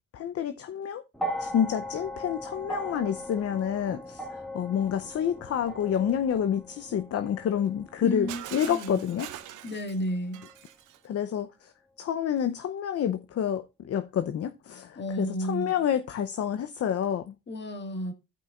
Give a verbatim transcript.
팬들이 천 명? 진짜 찐팬 천 명만 있으면은 어, 뭔가 수익화하고 영향력을 미칠 수 있다는 그런 글을 음. 읽었거든요. 네네. 그래서 처음에는 천 명이 목표였거든요. 그래서 천 어. 명을 달성을 했어요. 와.